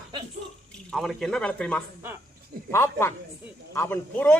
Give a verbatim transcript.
அவனுக்கு என்ன வேலை தெரியுமா? பாப்பான் அவன் புரோகிதன்.